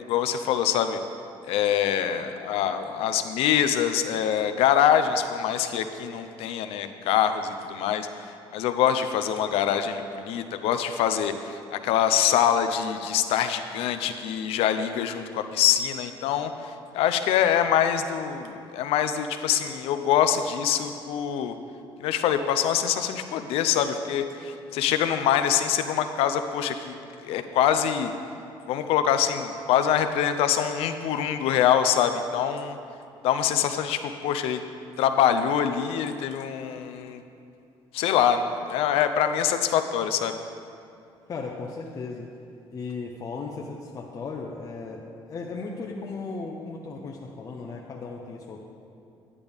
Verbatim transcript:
igual você falou, sabe, é, a, as mesas, é, garagens, por mais que aqui não tenha, né, carros e tudo mais, mas eu gosto de fazer uma garagem bonita, gosto de fazer aquela sala de, de estar gigante que já liga junto com a piscina. Então acho que é, é mais do é mais do tipo assim, eu gosto disso por, como eu te falei, passar uma sensação de poder, sabe? Porque você chega no Mind assim, você vê uma casa, poxa, que é quase, vamos colocar assim, quase uma representação um por um do real, sabe? Então dá uma sensação de tipo, poxa, ele trabalhou ali, ele teve um, sei lá, é, é, pra mim é satisfatório, sabe? Cara, com certeza. E falando de ser satisfatório, é, é, é muito ali como, como a gente está falando, né? Cada um tem sua